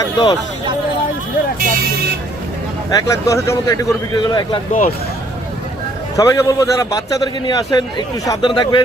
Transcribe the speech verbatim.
দশ এক লাখ দশের চমৎকার একটি গরু বিক্রি হলো এক লাখ দশ। সবাইকে বলবো যারা বাচ্চাদেরকে নিয়ে আসেন একটু সাবধানে থাকবেন।